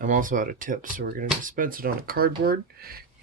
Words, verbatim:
I'm also out of tips, so we're going to dispense it on a cardboard.